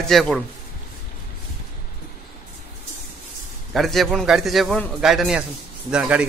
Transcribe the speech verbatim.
চেপে পড়ুন, গাড়িতে চেপে পড়ুন, গাড়িতে চেপে পড়ুন, গাড়িটা নিয়ে আসুন, গাড়ি